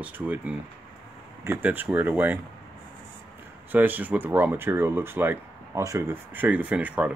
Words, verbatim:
to it and get that squared away. So that's just what the raw material looks like. I'll show you the show you the finished product.